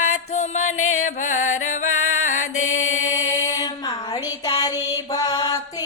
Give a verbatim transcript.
હાથું મને ભરવા દે, મારી તારી ભક્તિ